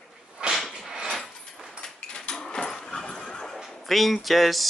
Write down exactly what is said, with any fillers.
Vriendjes.